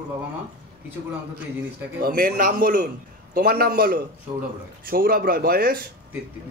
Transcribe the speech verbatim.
বাবা মা কিছু করে অন্তত এই জিনিসটাকে। মেয়ের নাম বলুন, তোমার নাম বলো। সৌরভ রায়। সৌরভ রায়, বয়স তেত্রিশ।